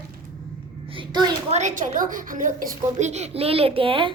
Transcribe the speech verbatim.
तो एक और है, चलो हम लोग इसको भी ले लेते हैं।